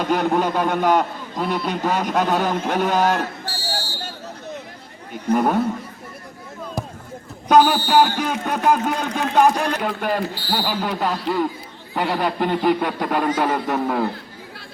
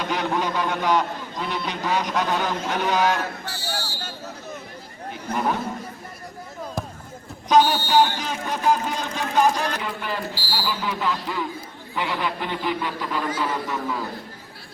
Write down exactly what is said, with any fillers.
ভুলে পাবেন না, তিনি কিন্তু অসাধারণ খেলোয়াড়। চমৎকার কিক পেপার দিয়ে কিন্তু আসলে করতেন মোহাম্মদ আশিক। দেখা যাক তিনি কি করতে পারেন দলের জন্য।